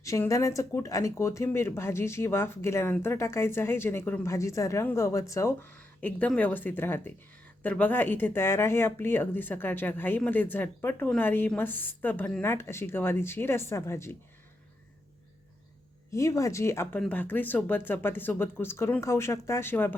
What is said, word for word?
शेंगदाण्याचं कूट आणि कोथिंबीर भाजीची वाफ गेल्यानंतर टाकायचं आहे, जेणेकरून भाजीचा रंग व चव एकदम व्यवस्थित राहते. तर बघा इथे तयार आहे आपली अगदी सकाळच्या घाईमध्ये झटपट होणारी मस्त भन्नाट अशी गवारीची रस्सा भाजी. ही भाजी आपण भाकरीसोबत चपातीसोबत कुस्करून खाऊ शकता. शिवाय